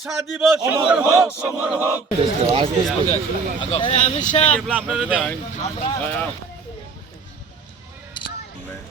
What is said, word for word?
দিবস অমর হোক সমর হোক আমি সাহেব আপনারা